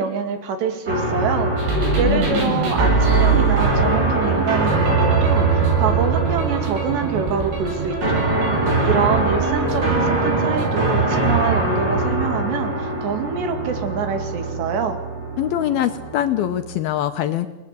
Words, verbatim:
영향을 받을 수 있어요. 예를 들어 아침형이나 저녁형 인간의 행동도 과거 환경에 적응한 결과로 볼 수 있죠. 이런 일상적인 습관 차이도 진화와 연결해 설명하면 더 흥미롭게 전달할 수 있어요. 행동이나 습관도 진화와 관련